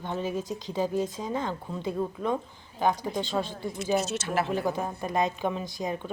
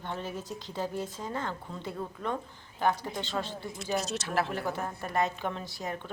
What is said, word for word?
ভালো লেগেছে, খিদা পেয়েছে না, ঘুম থেকে উঠলো। তো আজকে তো সরস্বতী পূজা ঠান্ডা বলে কথা, তা লাইক কমেন্ট শেয়ার করো।